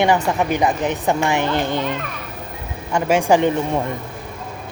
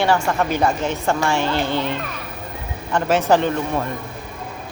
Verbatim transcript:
Yan ang sa kabila guys, sa may ano ba yun, sa Lulu Mall.